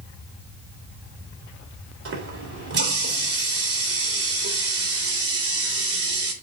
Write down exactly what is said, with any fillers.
(no speech)